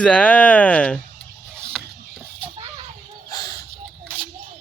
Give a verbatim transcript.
হ্যাঁ